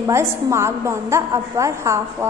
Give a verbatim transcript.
bus marked on the upper half of